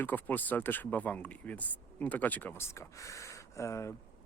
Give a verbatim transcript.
tylko w Polsce, ale też chyba w Anglii, więc no, taka ciekawostka.